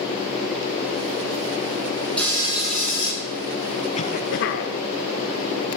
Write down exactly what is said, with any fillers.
(no speech)